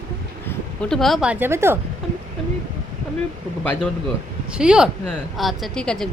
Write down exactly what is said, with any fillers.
ওটু বাবা বাদ যাবে তো? আমি আমি আমি বাদ যাবেন গো। শিওর? হ্যাঁ। আচ্ছা ঠিক আছে।